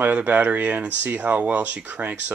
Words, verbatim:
my other battery in and see how well she cranks up.